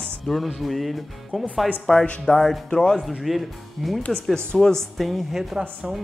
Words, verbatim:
dor no joelho. Como faz parte da artrose do joelho, muitas pessoas têm retração